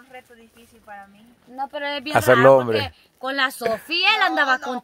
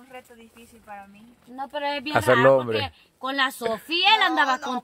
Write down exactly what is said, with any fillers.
Un reto difícil para mí. No, pero es bien hacerlo, hombre. Con la Sofía él no, andaba no, con